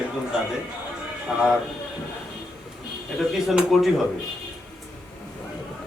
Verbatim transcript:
একদম কাঁধে, আর এটা পিছনে কোটি হবে।